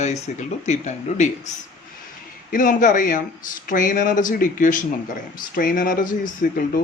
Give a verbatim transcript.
is equal to theta into dx. ഇനി നമുക്കറിയാം strain എനർജിയുടെ ഇക്വേഷൻ നമുക്കറിയാം. Strain energy is equal to